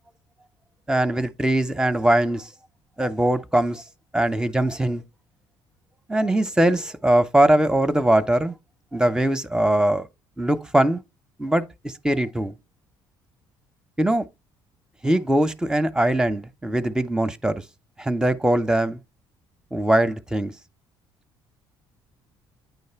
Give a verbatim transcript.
and with trees and vines. A boat comes and he jumps in and he sails uh, far away over the water. The waves uh, look fun but scary too. You know, he goes to an island with big monsters and they call them wild things.